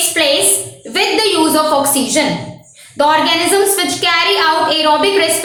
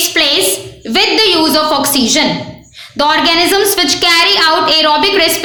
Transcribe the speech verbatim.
takes place with the use of oxygen. The organisms which carry out aerobic respiration